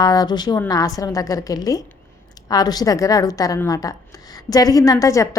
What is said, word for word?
ఆ ఋషి ఉన్న ఆశ్రమం దగ్గరికి వెళ్ళి ఆ ఋషి దగ్గర అడుగుతారనమాట. జరిగిందంతా చెప్తారు.